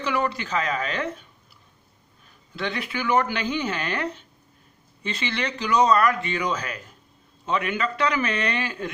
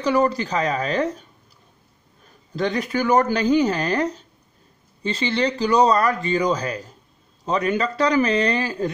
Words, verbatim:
Load दिखाया है, resistive load नहीं है, इसीलिए किलोवाट जीरो है। और इंडक्टर में